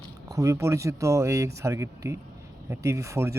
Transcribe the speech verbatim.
খুবই পরিচিত এই সার্কিটটি টিভি ফোর জি